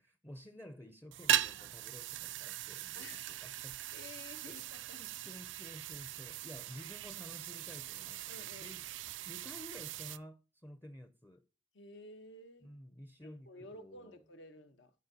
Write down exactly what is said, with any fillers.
模試になると一生懸命ボタブロとか使ってるんで、とかえー、そうそうそうそう。いや、自分も楽しみたいけどね。にかいぐらいしたな、その手のやつ。へえ。うん、西尾に。結構喜んでくれるんだ。